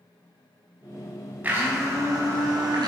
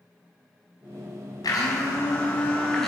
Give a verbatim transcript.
(no speech)